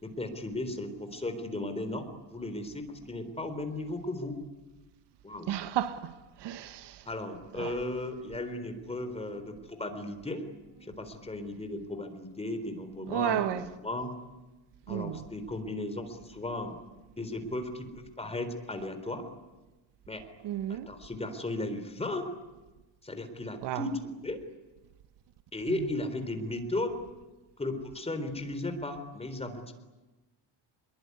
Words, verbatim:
le perturber, c'est le professeur qui demandait non, vous le laissez parce qu'il n'est pas au même niveau que vous. Wow. Alors, euh, il y a eu une épreuve de probabilité. Je ne sais pas si tu as une idée des probabilités, des nombres. Ouais, ouais. Alors, c'est des combinaisons, c'est souvent des épreuves qui peuvent paraître aléatoires. Mais mm-hmm. attends, ce garçon, il a eu vingt, c'est-à-dire qu'il a wow. tout trouvé. Et il avait des méthodes que le professeur n'utilisait pas, mais ils aboutissent.